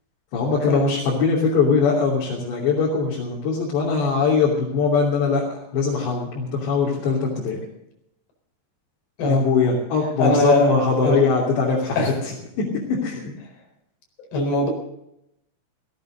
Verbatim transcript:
فهم كانوا مش حابين الفكره، ويقولوا لي لا ومش هتعجبك ومش هتنبسط، وانا هعيط بدموع بقى ان انا لا لازم احاول. كنت محاول في ثالثه ابتدائي. يا اه ابويا اكبر صدمه انا حضاريه ال- عديت عليها في حياتي. الموضوع